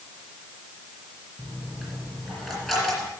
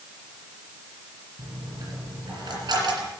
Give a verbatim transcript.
(no speech)